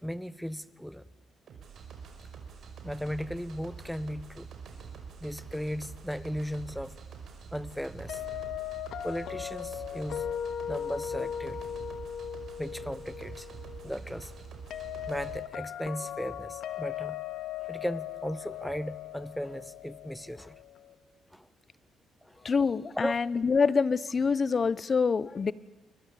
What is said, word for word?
many feels poorer. Mathematically, both can be true. This creates the illusions of unfairness. Politicians use numbers selectively, which complicates the trust. Math explains fairness, but uh, it can also hide unfairness if misused. True, and here the misuse is also